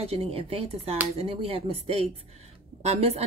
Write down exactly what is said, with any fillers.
imagining and fantasize. And then we have mistakes, uh, misunderstanding.